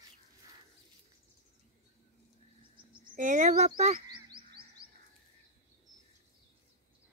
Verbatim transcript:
Merhaba baba.